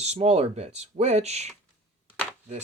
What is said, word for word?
smaller bits, which